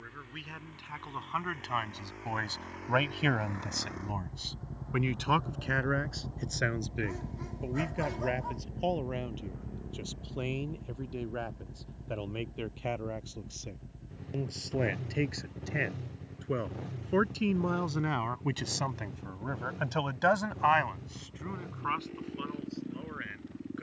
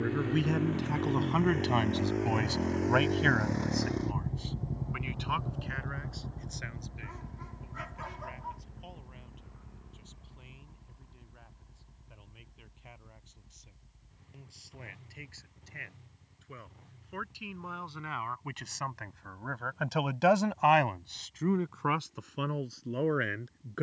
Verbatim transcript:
river we hadn't tackled a hundred times as boys right here on the Saint Lawrence. When you talk of cataracts, it sounds big, but we've got rapids all around here, just plain everyday rapids that'll make their cataracts look sick. And slant takes it ten, twelve, fourteen miles an hour, which is something for a river, until a dozen islands strewn across the funnel's lower end